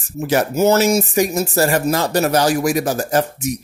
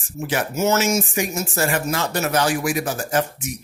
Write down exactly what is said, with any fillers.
We got warning statements that have not been evaluated by the F D